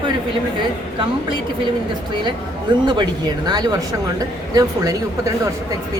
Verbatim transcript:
ഒരു ഫിലിമിൽ complete film ഇൻഡസ്ട്രിയിൽ നിന്ന് പഠിക്കുകയാണ് നാല് വർഷം കൊണ്ട് ഞാൻ ഫുൾ എനിക്ക് മുപ്പത്തിരണ്ട് വർഷത്തെ എക്സ്പീരിയൻസ്